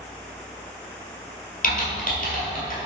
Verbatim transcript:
(no speech)